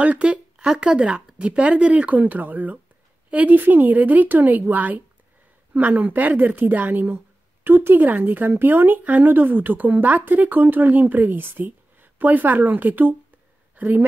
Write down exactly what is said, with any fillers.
A volte accadrà di perdere il controllo e di finire dritto nei guai, ma non perderti d'animo. Tutti i grandi campioni hanno dovuto combattere contro gli imprevisti. Puoi farlo anche tu. Rimetti